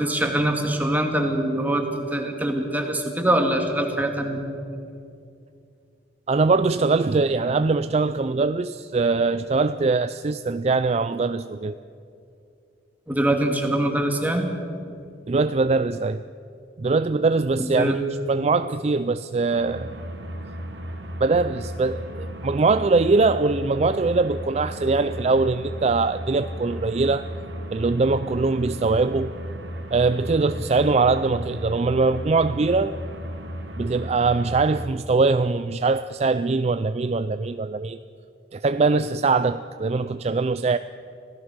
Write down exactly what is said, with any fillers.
لسه شغال نفس الشغلانه انت اللي هو انت انت اللي بتدرس وكده ولا اشتغلت حاجه تانية؟ انا برضو اشتغلت يعني قبل ما اشتغل كمدرس، آه، اشتغلت اسيستنت يعني مع مدرس وكده. ودلوقتي انت شغال مدرس يعني؟ دلوقتي بدرس، ايوه. دلوقتي بدرس بس يعني مش مجموعات كتير، بس آه، بدرس ب... مجموعات قليلة، والمجموعات القليلة بتكون أحسن يعني في الأول، إن أنت الدنيا بتكون قليلة، اللي قدامك كلهم بيستوعبوا، آه، بتقدر تساعدهم على قد ما تقدر. أما المجموعة كبيرة بتبقى مش عارف مستواهم، ومش عارف تساعد مين ولا مين ولا مين ولا مين، بتحتاج بقى ناس تساعدك زي ما أنا كنت شغال مساعد.